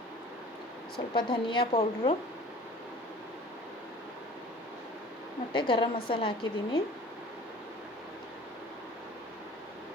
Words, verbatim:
ಸ್ವಲ್ಪ ಧನಿಯಾ ಪೌಡ್ರು ಮತ್ತು ಗರಂ ಮಸಾಲ ಹಾಕಿದ್ದೀನಿ.